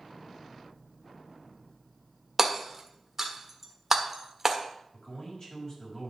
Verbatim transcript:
Going chose the lower.